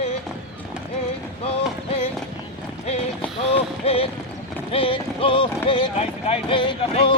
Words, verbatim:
Hey, go, hey, hey, go, hey, hey, go.